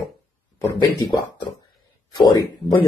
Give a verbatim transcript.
por veinticuatro. Fuori voglio